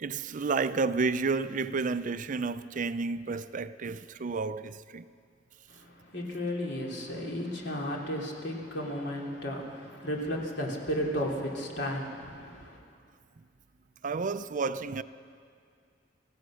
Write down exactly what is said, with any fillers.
It's like a visual representation of changing perspective throughout history. It really is. Each artistic moment uh, reflects the spirit of its time. I was watching